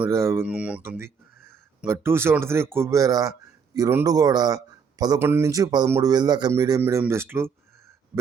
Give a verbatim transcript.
ఉంటుంది. ఇంకా two seventy three Kubera ఈ రెండు కూడా పదకొండు నుంచి పదమూడు వేల దాకా మీడియం మీడియం బెస్ట్లు.